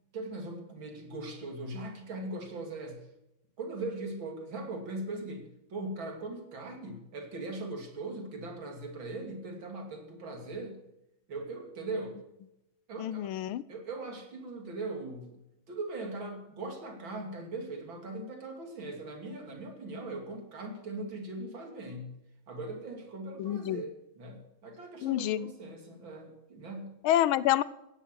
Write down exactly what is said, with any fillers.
O que é que nós vamos comer de gostoso hoje? Ah, que carne gostosa é essa? Quando eu vejo isso, pô, sabe, eu penso, penso o seguinte, pô, o cara come carne, é porque ele acha gostoso, porque dá prazer para ele, então ele está matando por prazer. Eu, eu, entendeu? Eu, uhum. eu, eu, eu acho que não, entendeu? Tudo bem, o cara gosta da carne, carne bem feita, mas o cara tem que ter aquela consciência. Na minha, na minha opinião, eu como carne porque nutritivo me faz bem. Agora tem gente que come pelo prazer, né? Aquela questão da consciência, é, né? É, mas é uma